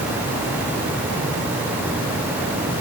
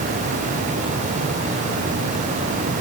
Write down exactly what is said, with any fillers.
(no speech)